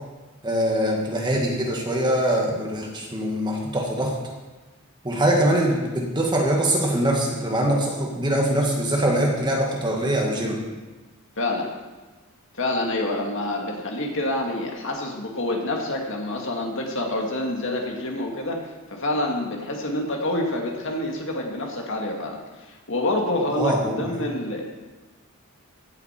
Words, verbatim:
آه، بتبقى هادي كده شويه، مش محطوط تحت ضغط. والحاجه كمان اللي بتضيفها الرياضه الثقه في النفس، بتبقى عندك ثقه كبيره قوي في النفس، بالذات لو لعبت لعبه قتاليه او جيم. فعلا. فعلا ايوه، لما بتخليك كده يعني حاسس بقوة نفسك لما مثلا تكسر اوزان زيادة في الجيم وكده، ففعلا بتحس ان انت قوي، فبتخلي ثقتك بنفسك عالية فعلا. وبرضه هقول لك من اه ضمن ال...